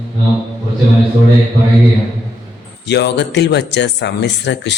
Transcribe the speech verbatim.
കുറച്ച് മനസ്സോടെ പറയുകയാണ്. യോഗത്തിൽ വച്ച സമ്മിശ്ര കൃഷി